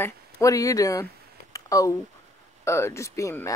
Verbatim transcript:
What are you doing? Oh, uh, just being mad.